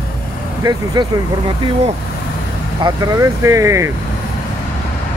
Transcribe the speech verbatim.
de Suceso Informativo a través de